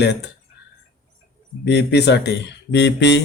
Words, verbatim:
बी P साठी बी P